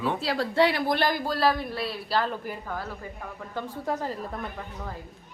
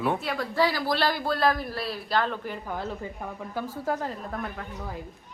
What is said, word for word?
ત્યાં બધાને બોલાવી બોલાવીને લઈ આવી કે હાલો ભેળ ખાવા હાલો ભેળ ખાવા, પણ તમે સુતા હતા ને એટલે તમારી પાસે ન આવી.